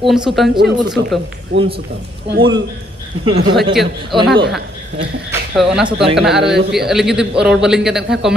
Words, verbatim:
ᱩᱱ ᱥᱩᱛᱟᱹᱢ ᱪᱮ ᱩᱞ ᱥᱩᱛᱟᱹᱢ ᱩᱱ ᱥᱩᱛᱟᱹᱢ ᱩᱞ ᱪᱮᱫ ᱚᱱᱟ ᱚᱱᱟ ᱥᱩᱛᱟᱹᱢ ᱠᱟᱱᱟ ᱟᱨ ᱟᱹᱞᱤᱧ ᱡᱩᱫᱤ ᱨᱚᱲ ᱵᱟᱹᱞᱤᱧ ᱜᱟᱱᱮᱫ ᱠᱷᱟᱱ